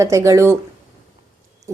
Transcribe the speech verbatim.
ಕಥೆಗಳು